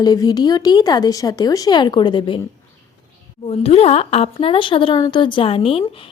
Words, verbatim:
তাহলে ভিডিওটি তাদের সাথেও শেয়ার করে দেবেন। বন্ধুরা, আপনারা সাধারণত জানেন